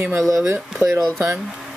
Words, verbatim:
I love it. Play it all the time.